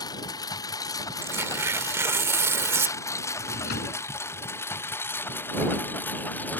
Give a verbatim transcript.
(no speech)